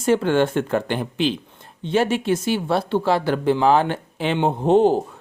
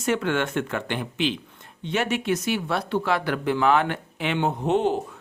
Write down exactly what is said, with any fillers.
से प्रदर्शित करते हैं। पी, यदि किसी वस्तु का द्रव्यमान m हो